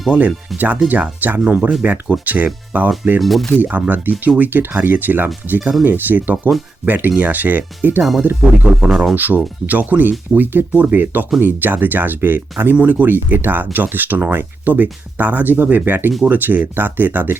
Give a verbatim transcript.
বলেন, জাদেজা চার নম্বরে ব্যাট করছে। পাওয়ার প্লের মধ্যেই আমরা দ্বিতীয় উইকেট হারিয়েছিলাম, যে কারণে সে তখন ব্যাটিংয়ে আসে। এটা আমাদের পরিকল্পনার অংশ। যখনই উইকেট পড়বে তখনই জাদেজা আসবে। আমি মনে করি এটা যথেষ্ট নয়, তবে তারা যেভাবে ব্যাটিং করেছে তাতে তাদের